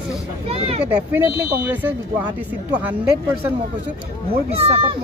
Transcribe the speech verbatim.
গতিকে ডেফিনেটলি কংগ্ৰেছে Guwahati সিটটো hundred percent মই কৈছোঁ মোৰ বিশ্বাসত